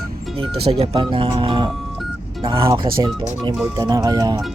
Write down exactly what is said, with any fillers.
dito sa Japan na nakahawak sa cellphone, may multa na, kaya